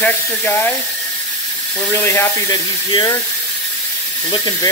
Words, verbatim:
texture guy. We're really happy that he's here. Looking very